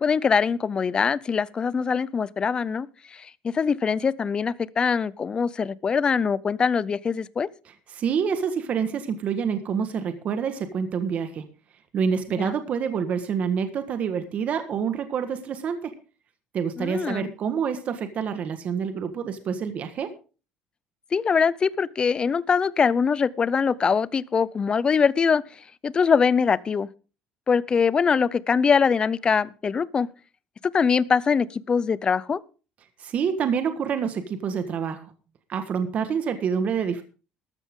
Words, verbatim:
Pueden quedar en incomodidad si las cosas no salen como esperaban, ¿no? ¿Esas diferencias también afectan cómo se recuerdan o cuentan los viajes después? Sí, esas diferencias influyen en cómo se recuerda y se cuenta un viaje. Lo Ya. inesperado puede volverse una anécdota divertida o un recuerdo estresante. ¿Te gustaría Mm, saber cómo esto afecta la relación del grupo después del viaje? sí, la verdad sí, porque he notado que algunos recuerdan lo caótico como algo divertido y otros lo ven negativo, porque, bueno, lo que cambia la dinámica del grupo. ¿Esto también pasa en equipos de trabajo? Sí, también ocurre en los equipos de trabajo. Afrontar la incertidumbre de dif-